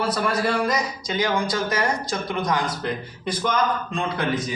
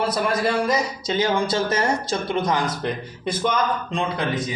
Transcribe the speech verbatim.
समझ गए होंगे। चलिए अब हम चलते हैं चतुर्थांश पे, इसको आप नोट कर लीजिए।